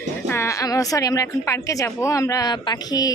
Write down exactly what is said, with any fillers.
sorry আমরা এখন পার্কে যাব, আমরা পাখি